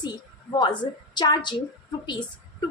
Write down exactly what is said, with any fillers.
C was charging rupees